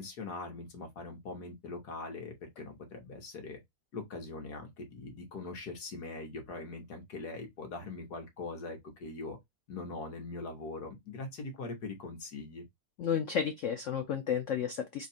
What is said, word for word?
pensionarmi, insomma fare un po' mente locale, perché no, potrebbe essere l'occasione anche di di conoscersi meglio, probabilmente anche lei può darmi qualcosa, ecco, che io non ho nel mio lavoro. Grazie di cuore per i consigli. Non c'è di che, sono contenta di esserti